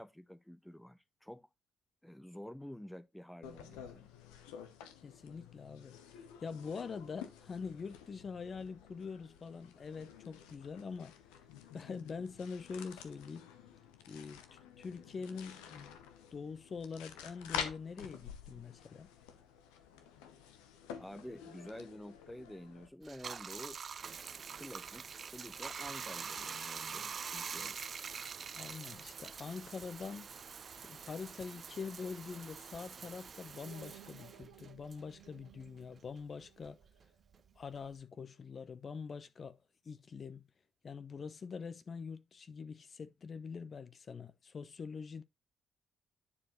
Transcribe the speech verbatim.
Afrika kültürü var. Çok e, zor bulunacak bir hal. Kesinlikle abi. Ya bu arada hani yurt dışı hayali kuruyoruz falan. Evet çok güzel ama ben, ben sana şöyle söyleyeyim. E, Türkiye'nin doğusu olarak en doğuya nereye gittin mesela? Abi güzel bir noktayı değiniyorsun. Ben en doğu klasik, klişe Ankara'da. Aynen işte Ankara'dan haritayı ikiye böldüğünde sağ tarafta bambaşka bir kültür, bambaşka bir dünya, bambaşka arazi koşulları, bambaşka iklim. Yani burası da resmen yurt dışı gibi hissettirebilir belki sana. Sosyoloji